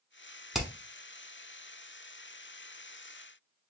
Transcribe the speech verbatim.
(no speech)